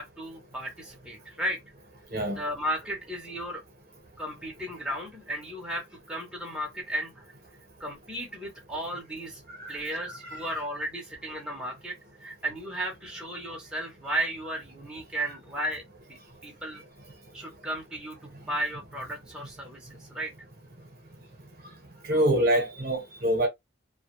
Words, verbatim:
have to participate, right? Yeah. The market is your competing ground, and you have to come to the market and compete with all these players who are already sitting in the market, and you have to show yourself why you are unique and why pe- people should come to you to buy your products or services, right? True, like you know, global.